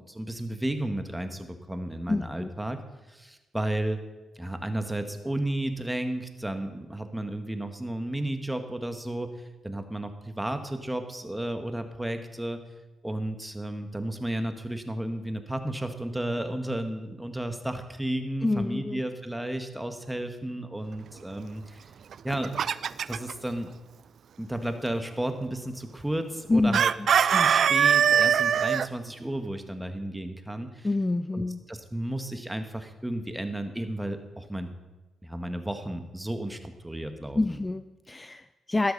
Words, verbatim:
so 'n bisschen Bewegung mit reinzubekommen in meinen Mhm. Alltag, weil, ja, einerseits Uni drängt, dann hat man irgendwie noch so 'n Minijob oder so, dann hat man noch private Jobs, äh, oder Projekte und, ähm, dann muss man ja natürlich noch irgendwie 'ne Partnerschaft unter untern unters Dach kriegen, Mhm. Familie vielleicht aushelfen und, ähm, ja, das ist dann da bleibt der Sport 'n bisschen zu kurz oder Mhm. halt zu spät, erst um dreiundzwanzig Uhr, wo ich dann da hingehen kann. Und Mhm. das muss sich einfach irgendwie ändern, eben weil auch mein ja, meine Wochen so unstrukturiert laufen. Mhm. Ja